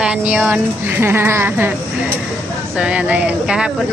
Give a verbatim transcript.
Yan yun. So yan na yan. Kahapon